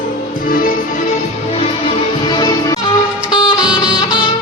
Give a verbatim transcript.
(no speech)